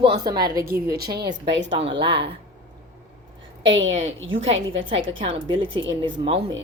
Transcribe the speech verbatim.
You want somebody to give you a chance based on a lie. And you can't even take accountability in this moment.